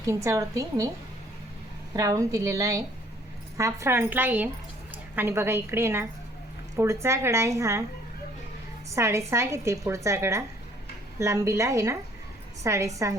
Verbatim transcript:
इंचावरती मी round दिलेला आहे. हा फ्रंटला येईल आणि बघा इकडे ना पुढचा गळा आहे हा साडेसहा घेते. पुढचा गळा लांबीला आहे ना साडेसहा.